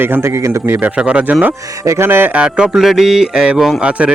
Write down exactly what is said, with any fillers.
এখান থেকে কিন্তু নিয়ে ব্যবসা করার জন্য। এখানে টপ লেডি এবং আছে